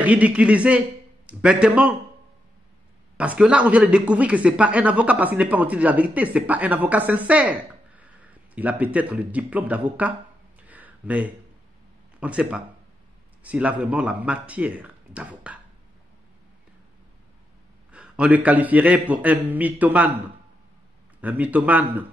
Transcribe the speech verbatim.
ridiculisé bêtement. Parce que là, on vient de découvrir que ce n'est pas un avocat parce qu'il n'est pas en titre de la vérité. Ce n'est pas un avocat sincère. Il a peut-être le diplôme d'avocat, mais on ne sait pas s'il a vraiment la matière d'avocat. On le qualifierait pour un mythomane. Un mythomane